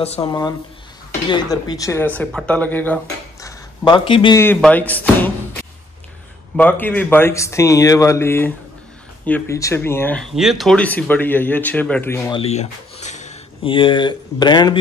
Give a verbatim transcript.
सामान। ये इधर पीछे ऐसे फटा लगेगा। बाकी भी बाइक्स थी बाकी भी बाइक्स थी ये वाली, ये पीछे भी हैं। ये थोड़ी सी बड़ी है, ये छः बैटरियों वाली है। ये ब्रांड भी